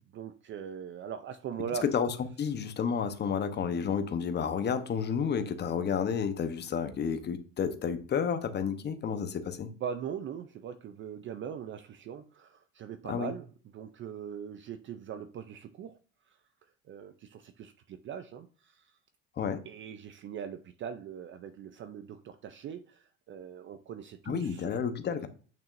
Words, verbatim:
Donc heu, alors à ce Et qu'est-ce que moment-là tu as ressenti justement à ce moment-là quand les gens ils t'ont dit: «Bah, regarde ton genou» et que tu as regardé et que tu as vu ça et que tu as tu as eu peur, tu as paniqué? Comment ça s'est passé? bah, non, non, c'est vrai que, heu, gamin, on est insouciant. J'avais pas Ah oui? mal, donc heu, j'ai été vers le poste de secours, heu, qui sont situés sur toutes les plages, hein, Ouais. et j'ai fini à l'hôpital, heu, avec le fameux docteur Taché. Heu, on connaissait Ah oui, tu es tous, allé à heu l'hôpital, là?